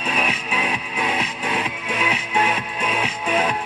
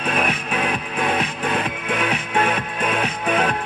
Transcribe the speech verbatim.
(no speech)